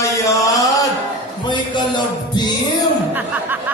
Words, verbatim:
Ayan, may kalabdim.